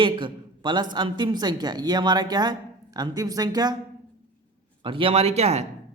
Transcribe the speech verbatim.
एक प्लस अंतिम संख्या, ये हमारा क्या है अंतिम संख्या, और ये हमारी क्या है